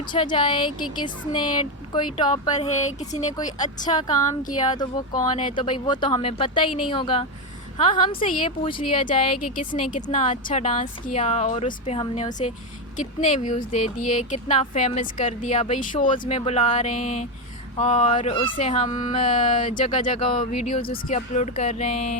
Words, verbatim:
पूछा जाए कि किसने कोई टॉपर है, किसी ने कोई अच्छा काम किया तो वो कौन है, तो भाई वो तो हमें पता ही नहीं होगा। हाँ, हमसे ये पूछ लिया जाए कि किसने कितना अच्छा डांस किया और उस पे हमने उसे कितने व्यूज़ दे दिए, कितना फेमस कर दिया, भाई शोज़ में बुला रहे हैं और उसे हम जगह जगह वीडियोज़ उसकी अपलोड कर रहे हैं।